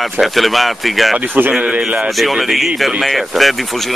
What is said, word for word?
certo. telematica, la diffusione, eh, della, diffusione de, de, di internet, certo. diffusione